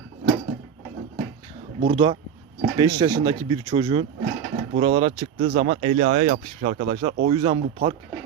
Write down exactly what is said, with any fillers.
Burada beş yaşındaki bir çocuğun buralara çıktığı zaman eli ayağı yapışmış arkadaşlar. O yüzden bu park